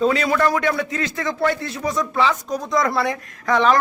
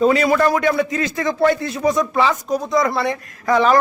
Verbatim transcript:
তো উনি মোটামুটি আপনার তিরিশ থেকে পঁয়ত্রিশ বছর প্লাস কবুতর মানে লালন